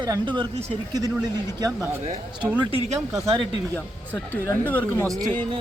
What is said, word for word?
രണ്ടുപേർക്ക് ശരിക്കും ഇതിനുള്ളിൽ ഇരിക്കാം, സ്റ്റൂളിട്ടിരിക്കാം, കസാര ഇട്ടിരിക്കാം, സെറ്റ്. രണ്ടുപേർക്ക് മസ്റ്റ്.